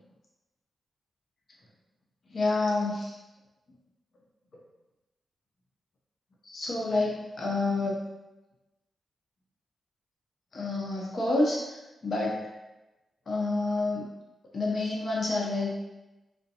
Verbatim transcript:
Yeah, so like uh, uh of course, but uh, the main ones are like